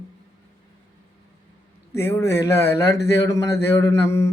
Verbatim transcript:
దేవుడు ఎలా ఎలాంటి దేవుడు మన దేవుడు నమ్